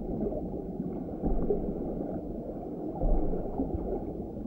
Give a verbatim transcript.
(no speech)